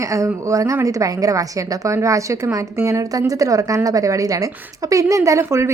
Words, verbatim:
ഉറങ്ങാൻ വേണ്ടിയിട്ട് ഭയങ്കര വാശിയുണ്ട്. അപ്പോൾ അവൻ്റെ വാശിയൊക്കെ മാറ്റിയിട്ട് ഞാനൊരു തഞ്ചത്തിൽ ഉറക്കാനുള്ള പരിപാടിയിലാണ്. അപ്പോൾ ഇന്ന് എന്തായാലും ഫുൾ